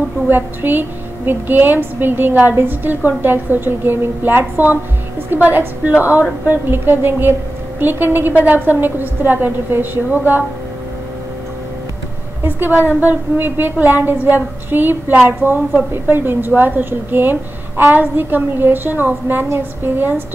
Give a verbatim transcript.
to web three with games, building a digital contact social gaming platform। इसके बाद explore पर click कर देंगे। क्लिक करने के बाद आपके सामने कुछ इस तरह का इंटरफेस शो होगा। इसके बाद number Picland is web three platform for people to enjoy social game as the combination of many experienced